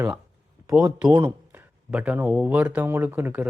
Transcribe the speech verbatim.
போக தோணும். பட் ஆனால் ஒவ்வொருத்தவங்களுக்கும் இருக்கிற